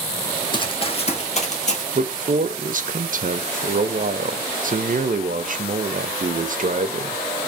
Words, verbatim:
But Fort was content for a while to merely watch Mona do his driving.